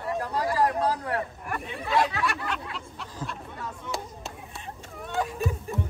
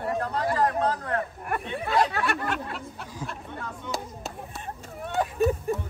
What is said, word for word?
Cảm ơn cha Emanuel.